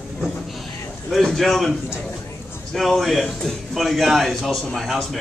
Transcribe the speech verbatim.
Ladies and gentlemen, not only a funny guy, he's also my housemate.